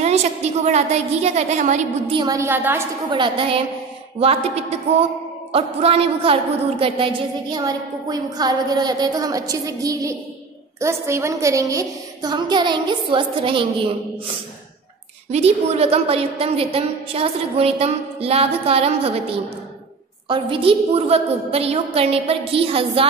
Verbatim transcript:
स्मरण शक्ति को बढ़ाता है, घी क्या करता है, हमारी बुद्धि हमारी याददाश्त को बढ़ाता है, वात पित्त को और पुराने बुखार को दूर करता है। जैसे कि हमारे को कोई बुखार वगैरह हो जाता है तो हम अच्छे से घी का सेवन करेंगे तो हम क्या रहेंगे, स्वस्थ रहेंगे। विधि पूर्वकम प्रयुक्तम घृतम सहस्र गुणितम लाभकारम भवति, और विधि पूर्वक प्रयोग करने पर घी हजार